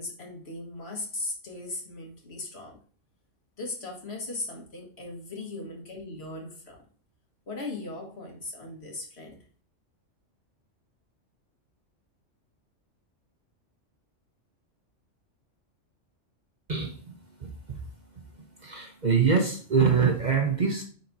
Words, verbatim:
and they must stay mentally strong. This toughness is something every human can learn from. What are your points on this, friend? Uh, yes, uh, and this